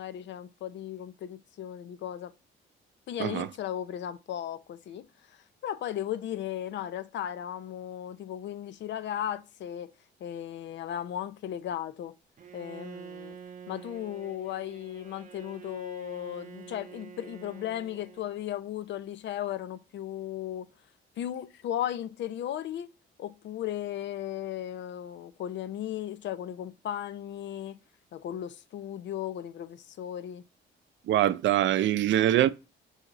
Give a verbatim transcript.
magari c'è un po' di competizione, di cosa. Quindi Ah, all'inizio l'avevo presa un po' così, però poi devo dire, no, in realtà eravamo tipo quindici ragazze e avevamo anche legato. Ehm, ma tu hai mantenuto, cioè il- i problemi che tu avevi avuto al liceo erano più, più tuoi interiori oppure eh, con gli amici, cioè con i compagni, eh, con lo studio, con i professori? guarda, in realtà.